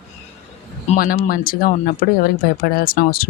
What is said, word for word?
మనం మంచిగా ఉన్నప్పుడు ఎవరికి భయపడాల్సిన అవసరం